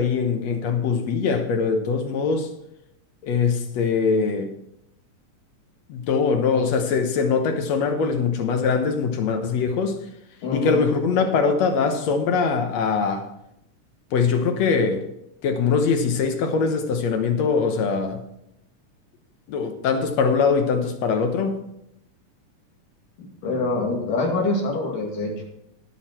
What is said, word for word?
ahí en, en Campus Villa, pero de todos modos, este, no, no, o sea, se, se nota que son árboles mucho más grandes, mucho más viejos, y que a lo Ujú. mejor con una parota da sombra a, pues yo creo que, que como unos dieciséis cajones de estacionamiento, o sea, no, tantos para un lado y tantos para el otro. Pero hay varios árboles, de hecho.